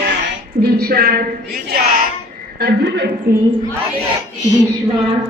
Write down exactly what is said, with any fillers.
विचार, अभिव्यक्ती, विश्वास,